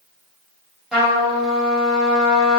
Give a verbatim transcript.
(no speech)